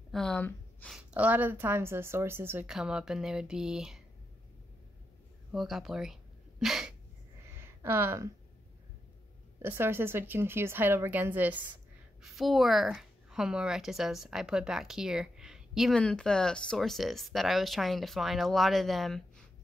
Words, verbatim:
Um, a lot of the times the sources would come up and they would be, well, it got blurry. um, the sources would confuse Heidelbergensis for Homo erectus, as I put back here. Even the sources that I was trying to find, a lot of them